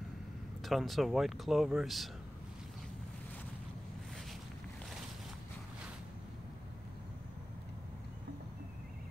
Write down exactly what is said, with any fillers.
Tons of white clovers.